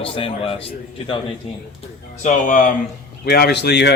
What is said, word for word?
Sandblast twenty eighteen. So um, we obviously you had